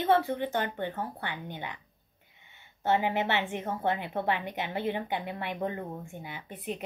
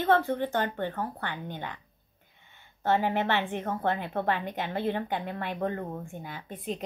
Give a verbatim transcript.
มีความสุขในตอนเปิดของขวัญนี่แหละตอนนั้นแม่บ้านซื้อของขวัญให้พ่อบ้านด้วยกันมาอยู่น้ำกันใหม่ๆบ่รู้สินะไปซื้อ